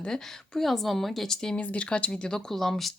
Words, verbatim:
Bu yazmamı geçtiğimiz birkaç videoda kullanmıştım.